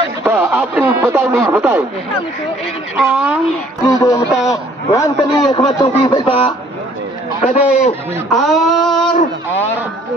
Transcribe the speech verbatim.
Api betul ni betul. Ang kudo mata ran kani khmat tong pi sa kade ar